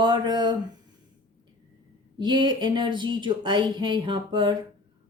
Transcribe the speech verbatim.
और ये एनर्जी जो आई है यहाँ पर